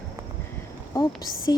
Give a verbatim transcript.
Oopsie.